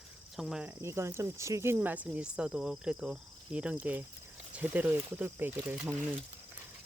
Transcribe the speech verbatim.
정말 이거는 좀 질긴 맛은 있어도 그래도 이런 게 제대로의 꼬들빼기를 먹는